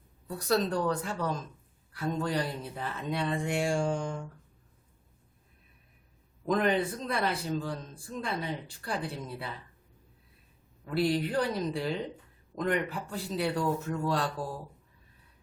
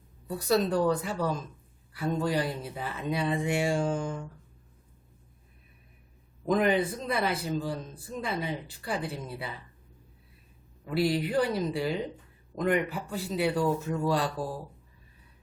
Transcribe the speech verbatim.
북선도 사범 강보영입니다. 안녕하세요. 오늘 승단하신 분 승단을 축하드립니다. 우리 회원님들 오늘 바쁘신데도 불구하고